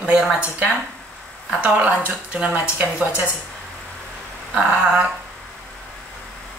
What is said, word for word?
bayar majikan atau lanjut dengan majikan itu aja sih. Uh,